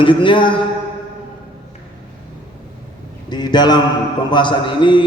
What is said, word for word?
Selanjutnya di dalam pembahasan ini